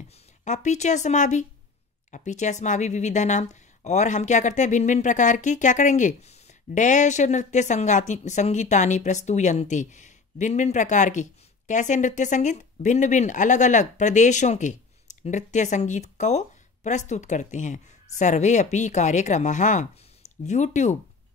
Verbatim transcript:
अपि च अस्माभिः, अपि च अस्माभिः विविधानाम, और हम क्या करते हैं, भिन्न भिन्न प्रकार की क्या करेंगे, डैश नृत्य संगाति संगीतानि प्रस्तुयन्ते, भिन्न भिन्न प्रकार की, कैसे नृत्य संगीत, भिन्न भिन्न अलग अलग प्रदेशों के नृत्य संगीत को प्रस्तुत करते हैं। सर्वे अपि कार्यक्रमाः यूट्यूब